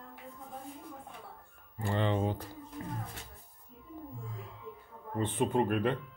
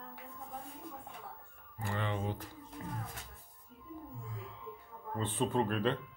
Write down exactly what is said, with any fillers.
А, вот. Вы с супругой, да?